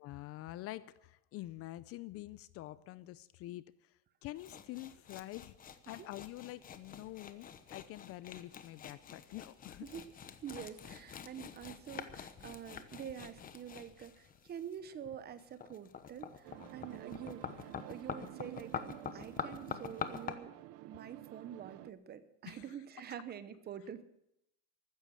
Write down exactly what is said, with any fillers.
Uh, like, imagine being stopped on the street. Can you still fly? And are you like, no, I can barely lift my backpack. No. Yes, and also uh, they ask you like, uh, can you show us a portal? And uh, you uh, you would say like, I can show you my phone wallpaper. I don't have any portal.